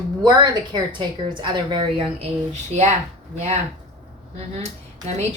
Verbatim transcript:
were the caretakers at their very young age. Yeah, yeah. Mm-hmm. That made